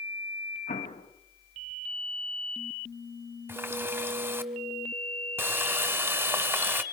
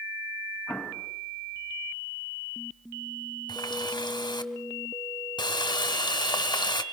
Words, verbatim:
(no speech)